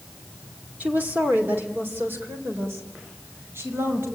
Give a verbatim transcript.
She was sorry that he was so scrupulous. She longed